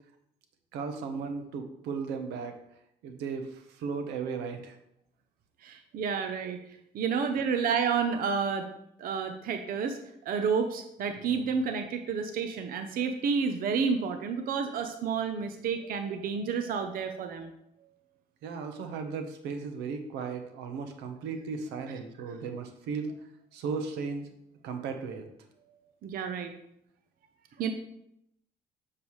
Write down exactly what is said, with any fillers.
call someone to pull them back if they float away, right? Yeah, right. You know, they rely on uh, uh, tethers, uh, ropes that keep them connected to the station. And safety is very important because a small mistake can be dangerous out there for them. Yeah, I also heard that space is very quiet, almost completely silent, so they must feel so strange compared to Earth. Yeah, right. You